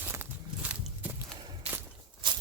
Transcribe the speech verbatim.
(no speech)